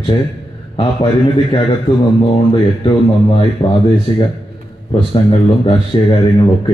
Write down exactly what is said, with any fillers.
പക്ഷേ ആ പരിമിതിക്കകത്ത് നിന്നുകൊണ്ട് ഏറ്റവും നന്നായി പ്രാദേശിക പ്രശ്നങ്ങളിലും രാഷ്ട്രീയ കാര്യങ്ങളിലും ഒക്കെ